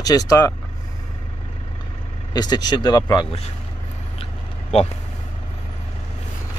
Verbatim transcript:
Acesta este cel de la praguri. Bun.